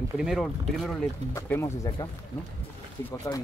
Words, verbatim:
Primero, primero le vemos desde acá, ¿no? Sin cortar